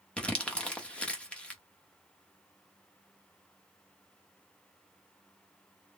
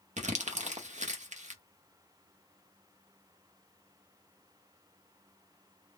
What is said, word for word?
(no speech)